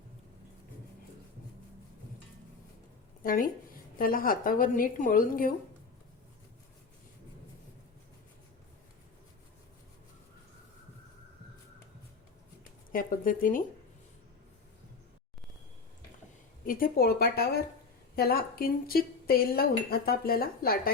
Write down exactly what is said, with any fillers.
आणि त्याला हातावर नीट मळून घेऊ. या पद्धतीने इथे पोळपाटावर त्याला किंचित तेल लावून आता आपल्याला लाटायचं